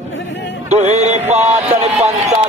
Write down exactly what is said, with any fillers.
दुहेरी पाच आणि पंचा